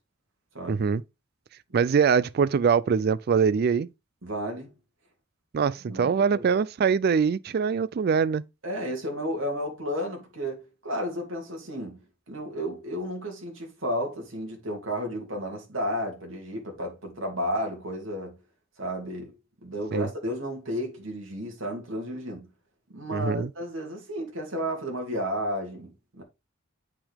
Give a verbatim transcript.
sabe? Uhum. Mas e a de Portugal, por exemplo, valeria aí? Vale, Nossa, então vale a vale. pena sair daí e tirar em outro lugar, né? É, esse é o meu, é o meu plano, porque, claro, às vezes eu penso assim, que eu, eu, eu nunca senti falta, assim, de ter um carro, eu digo, para andar na cidade, para dirigir, para o trabalho, coisa, sabe? Deu, graças Sim. a Deus não ter que dirigir, estar no trânsito dirigindo. Mas, Uhum. às vezes, assim, tu quer, sei lá, fazer uma viagem, né?